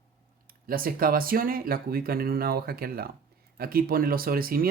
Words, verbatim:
Las excavaciones las ubican en una hoja aquí al lado. Aquí pone los sobrecimientos.